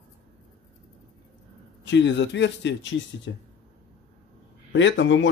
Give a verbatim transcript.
Через отверстие чистите. При этом вы можете